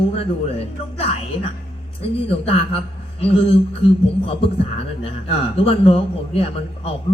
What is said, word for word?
ดูนะดูเลยหลวงตาน่ะไอ้นี่หลวงตาครับคือคือผมขอปรึกษาหน่อยนะฮะหรือว่าน้องผมเนี่ยมันออก